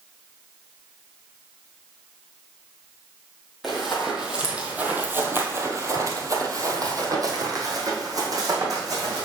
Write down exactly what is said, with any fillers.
(no speech)